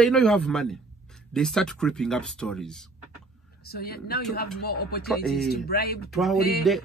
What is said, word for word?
You know you have money, they start creeping up stories. So yeah, now you have more opportunities to bribe, to pay.